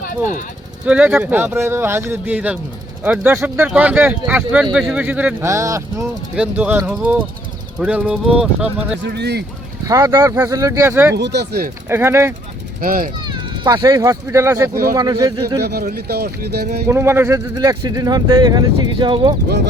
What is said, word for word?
চলে থাকবো, আমরা এভাবে হাজিরা দিয়েই থাকবো। দর্শকদের কন্টে আসবেন বেশি বেশি করে। হ্যাঁ আসবো, এখানে দোকান হবো, হোটেল হবো, সব মানে খাওয়া দাওয়ার ফ্যাসিলিটি আছে বহুত আছে এখানে। হ্যাঁ পাশেই হসপিটাল আছে, কোনো মানুষের যদি কোনো মানুষের যদি অ্যাক্সিডেন্ট হন এখানে চিকিৎসা হবো।